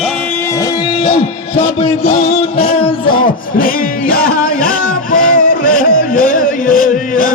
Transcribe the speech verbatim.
সব গুণ জরিয়া পরে